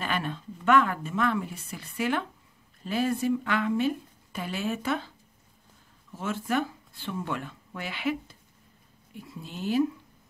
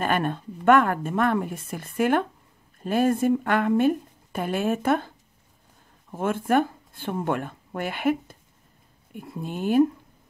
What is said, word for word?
انا بعد ما اعمل السلسلة لازم اعمل تلاتة غرزة سنبلة، واحد اتنين